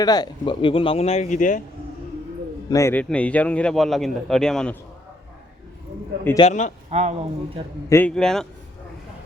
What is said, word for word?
Rate आहे विकून मागून आहे किती आहे? नाही रेट नाही, विचारून घे बॉल लागेल तर अडिया माणूस विचार ना. हा विचार हे इकडे आहे ना.